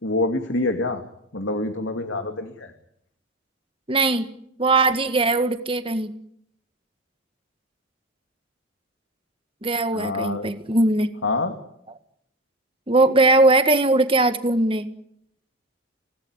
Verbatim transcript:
वो अभी फ्री है क्या? मतलब अभी तुम्हें कोई ज्यादा तो नहीं है? नहीं, वो आज ही गए उड़ के कहीं, गया हुआ है कहीं पे हाँ। घूमने। हाँ। वो गया हुआ है कहीं उड़ के आज घूमने।